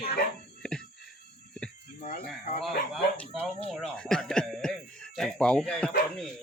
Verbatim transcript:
เป่าเป่าหูหรอเป๋า